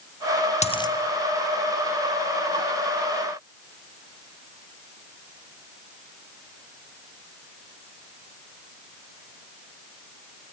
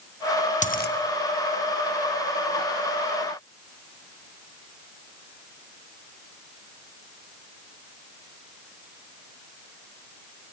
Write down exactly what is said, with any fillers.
(no speech)